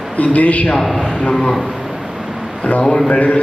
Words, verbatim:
ಈ ದೇಶ ನಮ್ಮ ರಾಹುಲ್ ಬೆಳಗಲಿ